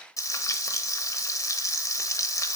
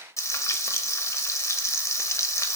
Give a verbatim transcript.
(no speech)